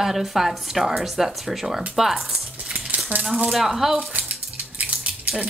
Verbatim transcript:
out of five stars, that's for sure. But we're gonna hold out hope that